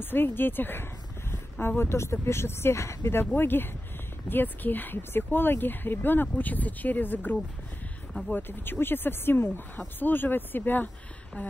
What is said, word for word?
о своих детях. А вот то, что пишут все педагоги, детские и психологи, ребенок учится через игру. Вот, учится всему, обслуживать себя,